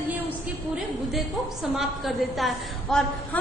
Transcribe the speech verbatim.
ये उसके पूरे गुदे को समाप्त कर देता है और हम